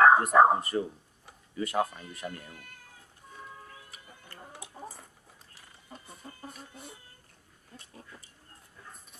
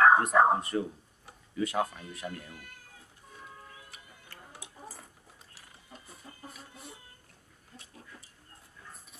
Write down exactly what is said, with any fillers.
有啥东西哦？又下饭又下面哦。